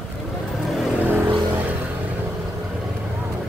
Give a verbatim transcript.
(no speech)